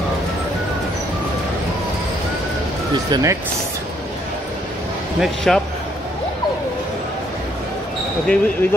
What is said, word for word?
This is the next next shop. Okay, we, we go.